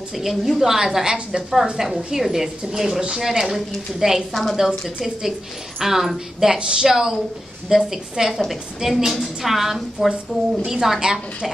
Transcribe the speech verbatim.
And you guys are actually the first that will hear this, to be able to share that with you today. Some of those statistics um, that show the success of extending time for school. These aren't apples to